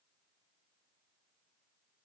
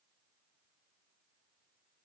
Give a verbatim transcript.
(no speech)